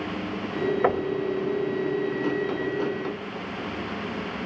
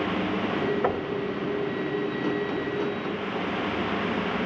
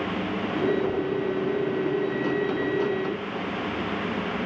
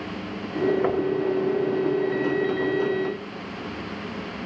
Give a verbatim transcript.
(no speech)